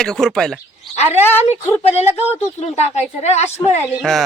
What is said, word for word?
का खुरपायला? अरे आम्ही खुरपलेलं गवत उचलून टाकायचं रे, अशी म्हणाली.